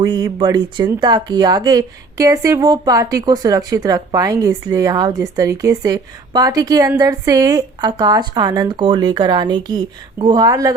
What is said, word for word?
हुई बड़ी चिंता कि आगे कैसे वो पार्टी को सुरक्षित रख पाएंगे। इसलिए यहाँ जिस तरीके से पार्टी के अंदर से आकाश आनंद को लेकर आने की गुहार लगा